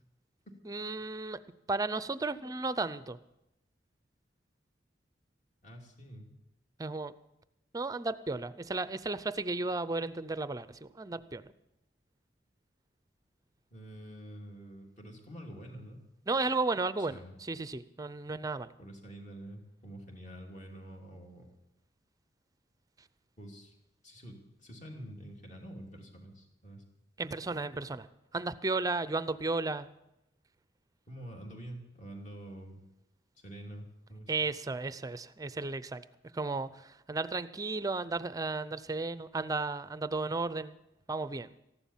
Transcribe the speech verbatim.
Mm, para nosotros no tanto. Ah, sí. Es como, no, andar piola. Esa es la, esa es la frase que ayuda a poder entender la palabra. Así como, andar piola. Eh, pero es como algo bueno, ¿no? No, es algo bueno, O algo bueno. sea, Sí, sí, sí. No, no es nada malo. por esa índole, como genial, bueno, o pues sí se, u- se usa en, en general o en personas. ¿Sabes? En persona, en persona. Andas piola, yo ando piola. Como ando bien, o ando sereno, algo así. Eso, eso, eso. Es el exacto. Es como andar tranquilo, andar, andar sereno, anda, anda todo en orden. Vamos bien.